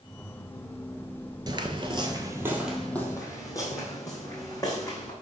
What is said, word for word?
(no speech)